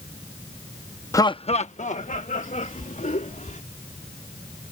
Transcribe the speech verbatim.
(no speech)